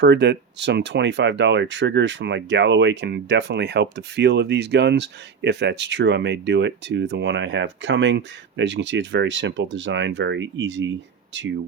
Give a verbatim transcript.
Heard that some twenty-five dollar triggers from like Galloway can definitely help the feel of these guns. If that's true, I may do it to the one I have coming. As you can see, it's very simple design, very easy to